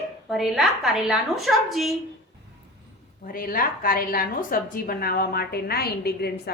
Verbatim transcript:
ભરેલા કારેલાનું સબ્જી. ભરેલા કારેલાનું સબ્જી બનાવવા માટેના ઇન્ગ્રેડિયન્ટ્સ